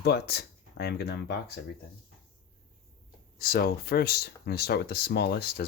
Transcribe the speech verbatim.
but I am going to unbox everything. So first, I'm going to start with the smallest, as